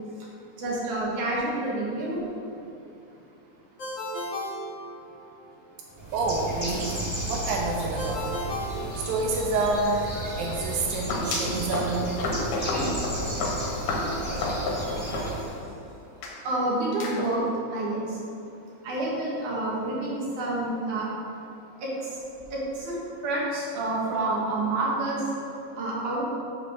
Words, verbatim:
just uh, casually, you know. Oh, really? What kind of philosophy? Stoicism, existentialism. A bit of both, I guess. I have been uh, reading some uh, ex- excerpts uh, from uh, Marcus uh,